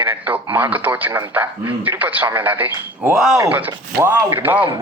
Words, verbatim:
మాకు తోచినంత తిరుపతి స్వామి నాది.